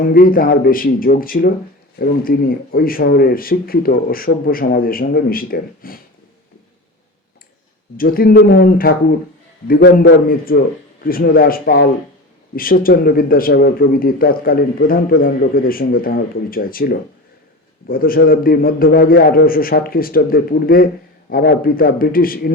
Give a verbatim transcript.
সঙ্গেই তাহার বেশি যোগ ছিল এবং তিনি ওই শহরের শিক্ষিত ও সভ্য সমাজের সঙ্গে মিশিতেন। যতীন্দ্রমোহন ঠাকুর, দিগম্বর মিত্র, কৃষ্ণদাস পাল, ঈশ্বরচন্দ্র বিদ্যাসাগর প্রভৃতি তৎকালীন প্রধান প্রধান লোকেদের সঙ্গে তাহার পরিচয় ছিল। গত শতাব্দীর মধ্যভাগে আঠারোশো ষাট খ্রিস্টাব্দের পূর্বে আমার পিতা ব্রিটিশ